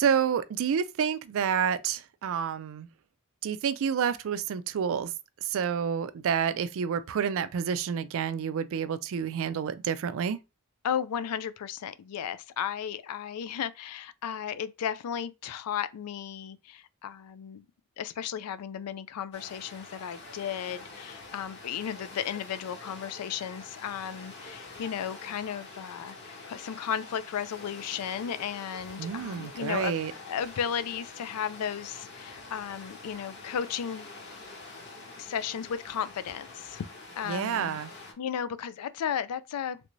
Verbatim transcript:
So, do you think that, um do you think you left with some tools so that if you were put in that position again, you would be able to handle it differently? Oh, one hundred percent. Yes. I I uh, it definitely taught me um especially having the many conversations that I did, um, but, you know, the, the individual conversations, um, you know, kind of uh, put some conflict resolution and, um, Mm, you know, ab- great. abilities to have those, um, you know, coaching sessions with confidence. Um, Yeah. you know, because that's a that's a